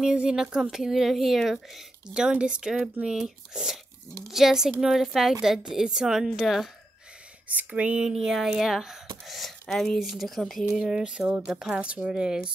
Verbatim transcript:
I'm using a computer here. Don't disturb me. Just ignore the fact that it's on the screen. Yeah, yeah. I'm using the computer, so the password is